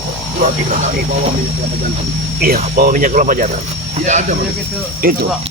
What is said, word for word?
Iya, bawa minyak kelapa jantan. Tidak ada, Mas. Itu